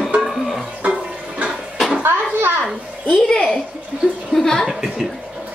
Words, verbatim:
Awesome. Eat it.